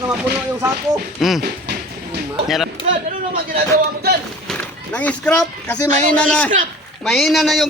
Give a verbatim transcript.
Mapuno yung sako. Mm. Yan. Ano naman ginagawa mo dyan? Nang-scrap kasi mahina na. Mahina na yung